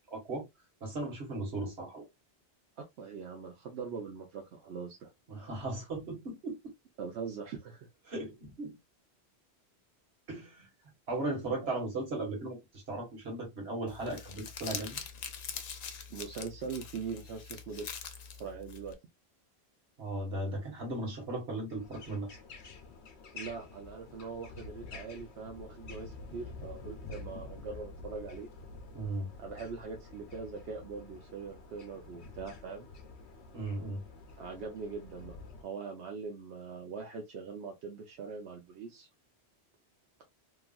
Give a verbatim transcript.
أقوى، بس أنا باشوف النسور الصراحة بقى. أقوى إيه يا عم؟ خد ضربة بالمطرقة خلاص ده. حصل. أنت بتهزر. عمرك اتفرجت على مسلسل قبل كده ما كنتش تعرفه وشدك من أول حلقة كملت طلع جامد؟ مسلسل في مسلسل اسمه ديكستر اتفرج عليه دلوقتي. اه ده ده كان حد مرشحه لك ولا انت اللي اتفرجت من نفسك؟ لا انا عارف ان هو واخد ريت عالي فاهم، واخد جوايز كتير، فقلت ما اجرب اتفرج عليه. امم انا بحب الحاجات اللي فيها ذكاء برضه وسيريال كيلر وبتاع فاهم. امم عجبني جدا بقى. هو يا معلم آه، واحد شغال مع الطب الشرعي مع البوليس،